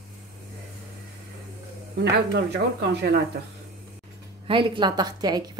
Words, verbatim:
ونعاود نرجعو للكونجيلاتور. هاي الكلاطاغ تاعي كيف